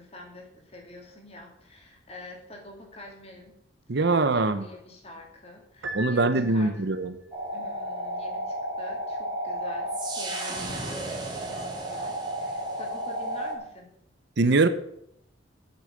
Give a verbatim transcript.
Sen de seviyorsun ya. Ee, Sagopa Kajmer'in Ya Sözleri diye bir şarkı. onu Yeni ben de çıkardı. dinliyorum. Hmm, yeni çıktı. Çok güzel. Sözleri de çok güzel. Sagopa dinler misin? Dinliyorum.